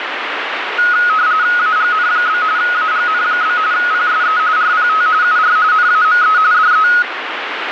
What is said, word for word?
(no speech)